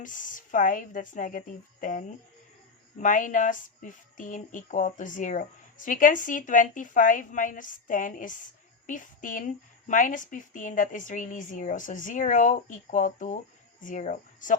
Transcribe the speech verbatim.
times five, that's negative ten, minus fifteen equal to zero. So we can see twenty-five minus ten is fifteen, minus fifteen, that is really zero. So zero equal to zero. So